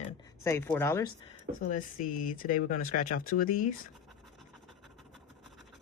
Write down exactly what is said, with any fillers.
and save four dollars. So let's see. Today we're going to scratch off two of these.